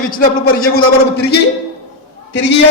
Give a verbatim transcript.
ఇచ్చినప్పుడు మరి ఇవ్వకూడదా మనం తిరిగి తిరిగి